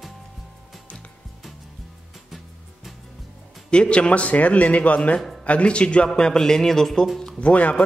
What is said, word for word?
एक चम्मच शहद लेने के बाद में अगली चीज जो आपको यहाँ पर लेनी है दोस्तों, वो यहाँ पर